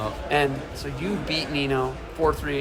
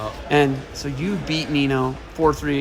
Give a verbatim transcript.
And so you beat Nino four three